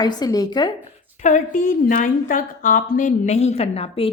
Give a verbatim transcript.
Five से लेकर thirty nine तक आपने नहीं करना। पेज